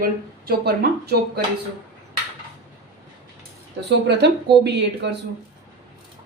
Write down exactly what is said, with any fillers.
ચોપરમાં chop કરીશું. તો સૌપ્રથમ કોબી એડ કરશું.